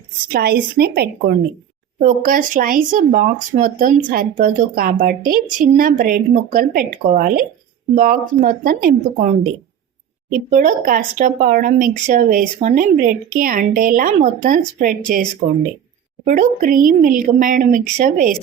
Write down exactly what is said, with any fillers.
స్లైస్ని పెట్టుకోండి. ఒక slice box మొత్తం సరిపోదు కాబట్టి చిన్న బ్రెడ్ ముక్కలు పెట్టుకోవాలి. బాక్స్ మొత్తం నింపుకోండి. ఇప్పుడు కస్టర్డ్ పౌడర్ మిక్సర్ వేసుకొని బ్రెడ్కి అంటేలా మొత్తం స్ప్రెడ్ చేసుకోండి. ఇప్పుడు క్రీమ్ మిల్క్ మేడ్ మిక్సర్ వేసుకోండి.